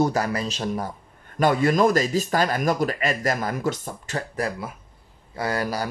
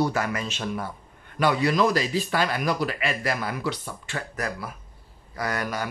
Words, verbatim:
two dimension now. Now you know that this time I'm not going to add them, I'm going to subtract them. Huh? And I'm